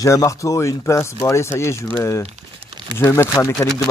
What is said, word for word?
J'ai un marteau et une pince. Bon allez, ça y est, je vais, je vais mettre à la mécanique de